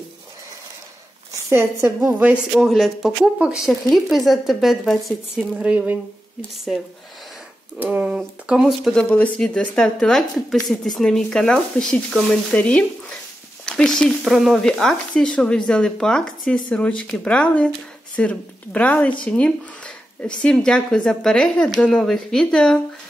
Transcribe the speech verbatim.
Все, це був весь огляд покупок. Ще хліб із АТБ двадцять сім гривень. І все. Кому сподобалось відео, ставте лайк, підписуйтесь на мій канал, пишіть коментарі. Пишіть про нові акції, що ви взяли по акції, сирочки брали, сир брали чи ні. Всім дякую за перегляд, до нових відео.